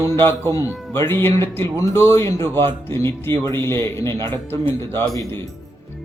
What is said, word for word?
உண்டாக்கும் வழி என்னிடத்தில் உண்டோ என்று பார்த்து நித்திய வழியிலே என்னை நடத்தும் என்று தாவீது